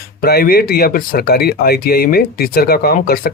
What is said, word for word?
private या फिर सरकारी आई टी आई में टीचर का काम कर सकते